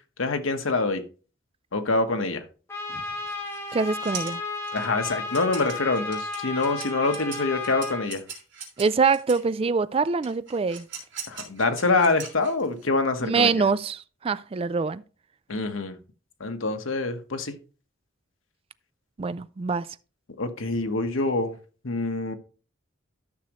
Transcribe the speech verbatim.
Entonces, ¿a quién se la doy? ¿O qué hago con ella? ¿Qué haces con ella? Ajá, exacto. No, no me refiero. Entonces, si no, si no la utilizo yo, ¿qué hago con ella? Exacto, pues sí, botarla no se puede. Ajá. ¿Dársela al Estado? ¿Qué van a hacer con ella? Menos. Ja, se la roban. Ujú. Entonces, pues sí. Bueno, vas. Ok, voy yo. Mm,